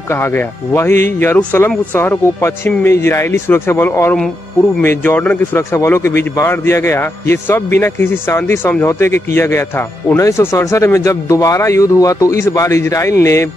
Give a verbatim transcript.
कहा गया। वही यरूशलेम शहर को पश्चिम में इजरायली सुरक्षा बलों और पूर्व में जॉर्डन के सुरक्षा बलों के बीच बांट दिया गया। ये सब बिना किसी शांति समझौते के किया गया था। उन्नीस सौ सड़सठ में जब दोबारा युद्ध हुआ तो इस बार इजराइल ने